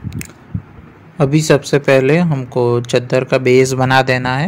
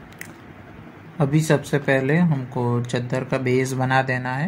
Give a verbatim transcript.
अभी सबसे पहले हमको चद्दर का बेस बना देना है।